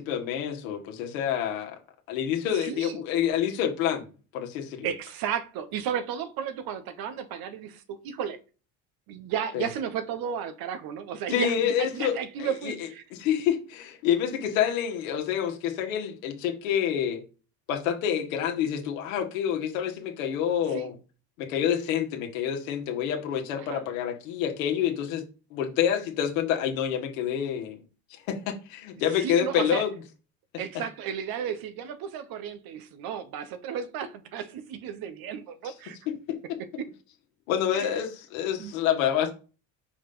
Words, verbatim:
Al mes o pues ya sea al inicio de, Sí. digamos, eh, al inicio del plan, por así decirlo. Exacto. Y sobre todo, ponle tú cuando te acaban de pagar y dices tú: "Híjole, ya ya se Sí. me fue todo al carajo", ¿no? O sea, Sí, ya ya eso, ya de aquí me fui. y y sí, y hay veces que sale, o sea, o que sale el el cheque bastante grande, y dices tú: "Ah, okey, o esta vez sí me Sí. cayó me cayó decente me cayó decente, voy a aprovechar para Ajá. pagar aquí y aquello", y entonces volteas y te das cuenta: "Ay no, ya me quedé ya me Sí, quedé no, o sea, pelón". exacto, en la idea de decir: "Ya me puse al corriente", y dices: "No, vas otra vez para atrás y sigues debiendo", ¿no? Bueno, es es la